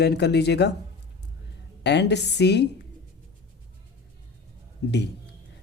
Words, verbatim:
Join कर लीजिएगा, and C D.